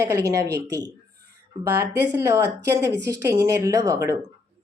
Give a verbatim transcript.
కలిగిన వ్యక్తి. భారతదేశంలో అత్యంత విశిష్ట ఇంజనీర్లలో ఒకడు.